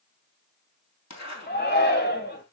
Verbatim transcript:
(no speech)